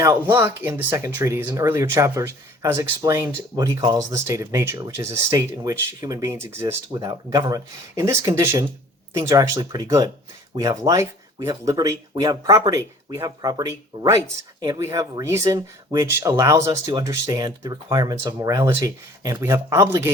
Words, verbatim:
Now, Locke, in the second treatise, in earlier chapters, has explained what he calls the state of nature, which is a state in which human beings exist without government. In this condition, things are actually pretty good. We have life, we have liberty, we have property, we have property rights, and we have reason, which allows us to understand the requirements of morality, and we have obligations